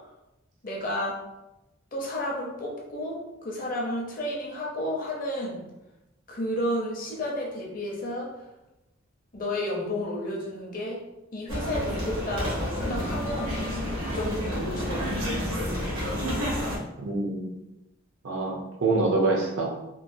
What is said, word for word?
내가 또 사람을 뽑고 그 사람을 트레이닝하고 하는 그런 시간에 대비해서 너의 연봉을 올려주는 게 이 회사에 되겠다고 생각하면 그 정도는 안 좋아. 음, 아, 좋은 어드바이스다.